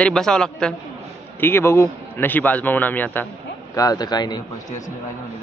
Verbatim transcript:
तरी बसावं लागतं. ठीक आहे, बघू नशीब आजमावून आम्ही आता काय होतं काय नाही.